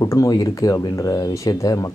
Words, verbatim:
புற்றுநோய் இருக்குது அப்படின்ற விஷயத்த மக்